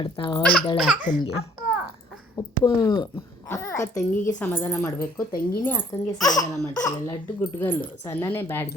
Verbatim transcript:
ಮಾಡ್ತಾ ಇದ್ದಾಳೆ ಅಕ್ಕನಿಗೆ. ಉಪ್ಪ ಅಕ್ಕ ತಂಗಿಗೆ ಸಮಾಧಾನ ಮಾಡಬೇಕು, ತಂಗಿನೇ ಅಕ್ಕನಿಗೆ ಸಮಾಧಾನ ಮಾಡ್ತಾಳೆ. ಲಡ್ಡು ಗುಡ್ಗಲ್ಲು ಸಣ್ಣನೇ ಬ್ಯಾಡ್